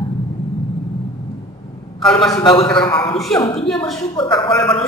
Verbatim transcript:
Kalau masih bagus katakan sama manusia, mungkin dia bersyukur. Kalau oleh manusia